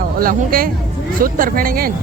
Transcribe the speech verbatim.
ઓલા હું કે સૂતર ફેણે ગયા ને